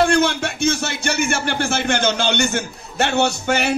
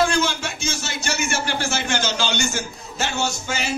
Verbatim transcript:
Everyone back to your side. Jaldi se apne apne side mein aa jao. Now listen, that was fan